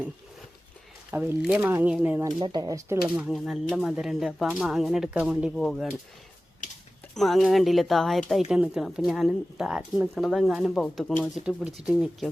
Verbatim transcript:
ആ വലിയ മാങ്ങയാണ്, നല്ല ടേസ്റ്റുള്ള മാങ്ങ, നല്ല മധുരമുണ്ട്. അപ്പോൾ ആ മാങ്ങനെ എടുക്കാൻ വേണ്ടി പോവുകയാണ്. മാങ്ങ കണ്ടില്ല താഴത്തായിട്ട് നിൽക്കണം. അപ്പോൾ ഞാൻ താഴത്ത് നിൽക്കണത് എങ്ങാനും പൗത്തുക്കണോ വെച്ചിട്ട് പിടിച്ചിട്ട് ഞെക്കി